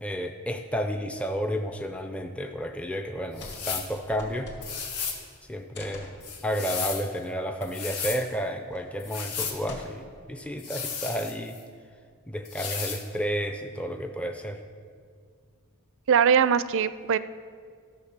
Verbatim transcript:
eh, estabilizador emocionalmente, por aquello de que, bueno, tantos cambios, siempre es agradable tener a la familia cerca, en cualquier momento tú vas y visitas y estás allí, descargas el estrés y todo lo que puede ser. Claro, y además que pues